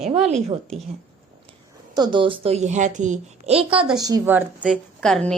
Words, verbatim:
वाली होती है। तो दोस्तों यह थी एकादशी व्रत करने